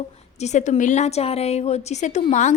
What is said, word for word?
जिसे तुम मिलना चाह रहे हो, जिसे तुम मांग